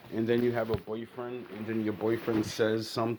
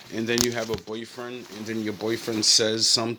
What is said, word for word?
and then you have a boyfriend, and then your boyfriend says something